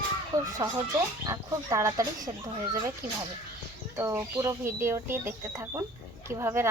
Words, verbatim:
খুব সহজে আর খুব তাড়াতাড়ি সেদ্ধ হয়ে যাবে কিভাবে। তো পুরো ভিডিওটি দেখতে থাকুন কিভাবে